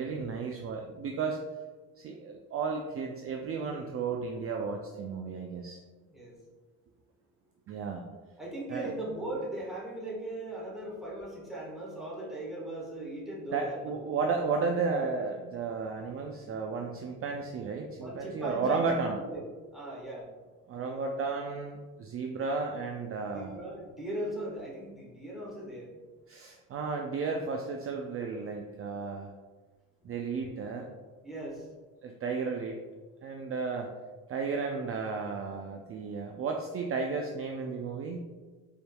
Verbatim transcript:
Really nice one because see all kids, everyone throughout India watched the movie, I guess. Yeah. I think uh, in the And boat they having like uh, another five or six animals. All the tiger was uh, eaten those that animals. what are what are the the animals? Uh, one chimpanzee, right? One Chimpanzee or chimpanzee, orangutan? chimpanzee. Ah, yeah. Orangutan, zebra, and uh, Zebra, deer also. I think the deer also there. ah, deer first itself they'll like uh, they'll eat. Uh, Yes. tiger will eat, and uh, tiger and uh, the uh, what's the tiger's name in the movie?